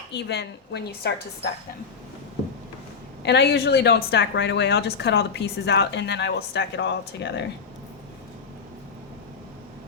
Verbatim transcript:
even when you start to stack them. And I usually don't stack right away. I'll just cut all the pieces out and then I will stack it all together.